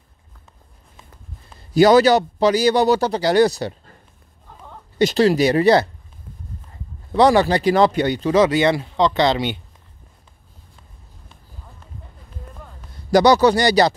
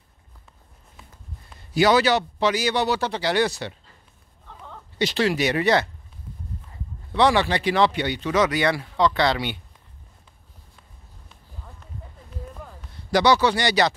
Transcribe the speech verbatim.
Ja, hogy a Paliéval voltatok először? Aha. És tündér, ugye? Vannak neki napjai, tudod, ilyen akármi. De bakozni egyáltalán